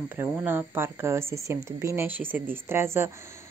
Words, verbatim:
împreună, parcă se simt bine și se distrează